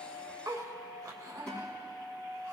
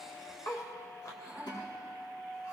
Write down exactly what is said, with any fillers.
(no speech)